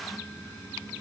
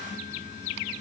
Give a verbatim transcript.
(no speech)